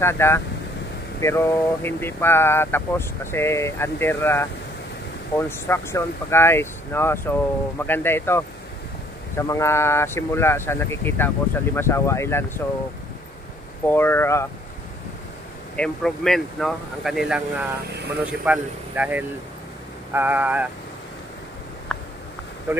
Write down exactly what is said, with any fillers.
Sada, pero hindi pa tapos kasi under uh, construction pa guys, no? So maganda ito sa mga simula sa nakikita ko sa Limasawa Island. So for uh, improvement, no, ang kanilang uh, municipal dahil uh,